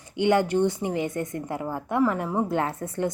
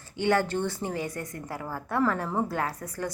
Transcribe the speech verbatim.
ఇలా జ్యూస్ని వేసేసిన తర్వాత మనము గ్లాసెస్లో